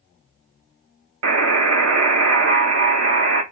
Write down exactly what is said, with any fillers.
(no speech)